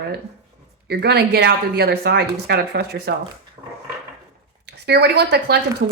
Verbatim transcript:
it. You're gonna get out through the other side. You just gotta trust yourself. Spirit, what do you want the collective to